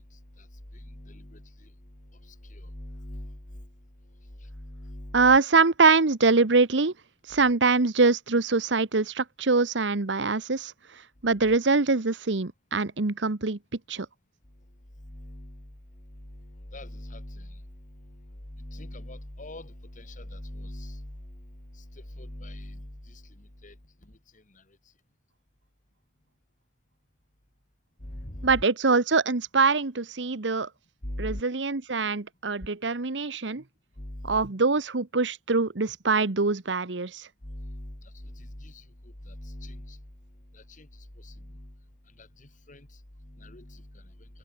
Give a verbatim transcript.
that's been deliberately obscure. Uh, sometimes deliberately, sometimes just through societal structures and biases, but the result is the same, an incomplete picture. That's disheartening. You think about all the potential that was stifled by this limited, limiting narrative. But it's also inspiring to see the resilience and uh, determination of those who push through despite those barriers. Absolutely, it gives you hope that change, that change is possible, and that different narrative can eventually.